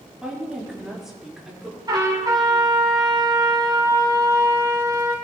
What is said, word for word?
I mean, I could not speak. I could...